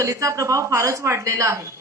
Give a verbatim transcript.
कलेचा प्रभाव फारच वाढलेला आहे.